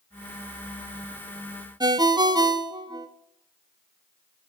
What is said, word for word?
(no speech)